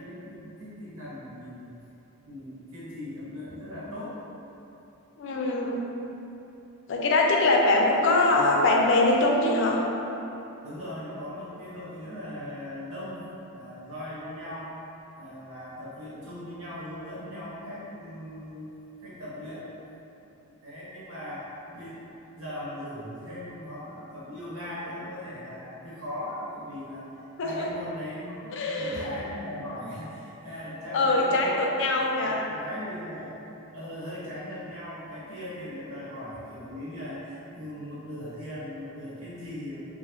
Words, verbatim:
cái tinh thần ừ, kiên trì tập luyện rất là tốt. Ừ. Vậy cái đó tức là bạn cũng có bạn bè đi tu chứ hả? Đúng rồi, có một cái đội rất là đông, uh, join với nhau, ờ, và tập luyện chung với nhau, hướng dẫn nhau cách ừm, cách tập luyện. Thế nhưng mà bây giờ mà rủ thêm họ tập yoga nữa có thể là hơi khó, tại vì là hai cái môn đấy vừa trái đòi hỏi chắc Ừ, là trái ngược nhau nhỉ. cái thì là ờ, hơi trái ngược nhau, cái kia thì lại đòi hỏi kiểu như là ừ, một nửa thiền một nửa kiên trì.